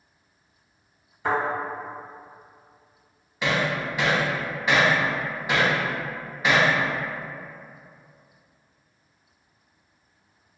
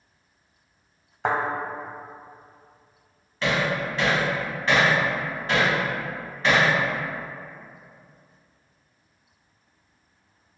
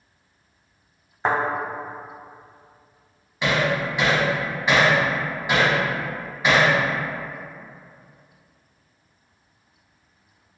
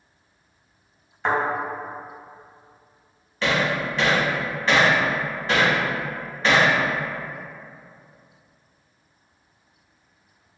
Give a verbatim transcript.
(no speech)